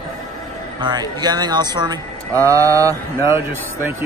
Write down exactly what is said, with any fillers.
All right, you got anything else for me? Uh, no, just thank you.